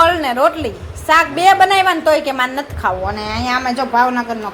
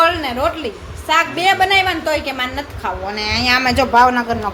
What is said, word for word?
ને રોટલી શાક બે બનાવ્યા ને તોય કે મારે નથી ખાવું. અને અહીંયા અમે જો ભાવનગરનો